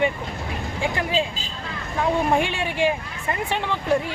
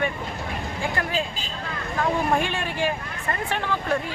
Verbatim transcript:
ಬೇಕು. ಯಾಕಂದರೆ ನಾವು ಮಹಿಳೆಯರಿಗೆ ಸಣ್ಣ ಸಣ್ಣ ಮಕ್ಕಳು ರೀ